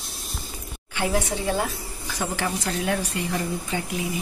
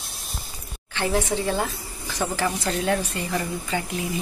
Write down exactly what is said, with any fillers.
खाइबा सरीगला सब काम सरीला रोसे घर भी पूरा क्लीन